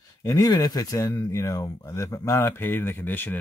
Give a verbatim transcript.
And even if it's in, you know, the amount I paid and the condition